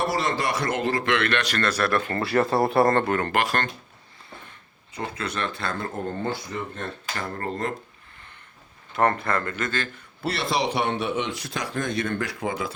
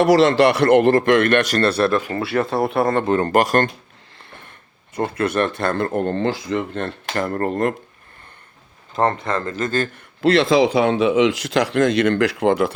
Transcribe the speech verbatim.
Buradan daxil oluruq böyüklər üçün nəzərdə tutulmuş yataq otağına. Buyurun, baxın. Çox gözəl təmir olunmuş, zövqlə təmir olunub. Tam təmirlidir. Bu yataq otağında ölçüsü təxminən iyirmi beş kvadrat